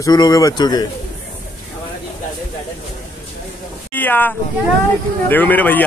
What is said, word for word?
वसूल हो गए बच्चों के। देखो मेरे भैया